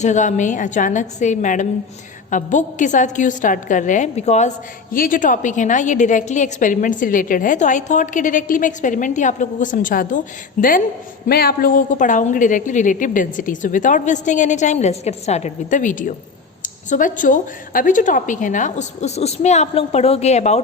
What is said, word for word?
जगह में अचानक से मैडम बुक के साथ क्यों स्टार्ट कर रहे हैं, बिकॉज ये जो टॉपिक है ना ये डायरेक्टली एक्सपेरिमेंट से रिलेटेड है। तो आई थॉट कि डायरेक्टली मैं एक्सपेरिमेंट ही आप लोगों को समझा दूं, देन मैं आप लोगों को पढ़ाऊंगी directly relative density. So without wasting any time let's get started with the video. सो बच्चों अभी जो टॉपिक है ना उस उस उसमें आप लोग पढ़ोगे अबाउट